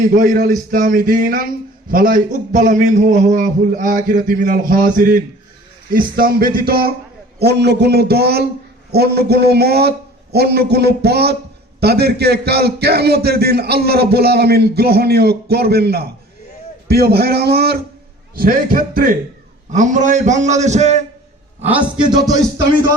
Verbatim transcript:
গায়রাল ইসলামি দীনান ফালা ইউকবালু মিনহু ওয়া হুয়া ফিল আখিরাতি মিনাল খাসিরিন। ইসলাম ব্যতীত অন্য কোন দল, অন্য কোন মত, অন্য কোন পথ তাদেরকে কাল কিয়ামতের দিন আল্লাহ রাব্বুল আলামিন গ্রহণীয় করবেন না। প্রিয় ভাইরা আমার, সেই ক্ষেত্রে আমরা এই বাংলাদেশে আজকে যত ইসলামী